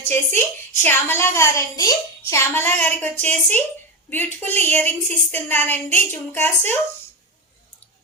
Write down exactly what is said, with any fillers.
వచ్చేసి శ్యామల గారండి. శ్యామల గారికి వచ్చేసి బ్యూటిఫుల్ ఇయర్ రింగ్స్ ఇస్తున్నానండి, జుమ్కాస్.